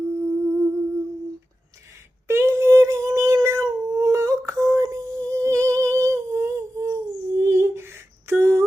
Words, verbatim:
తెలివిని నమ్ముకొని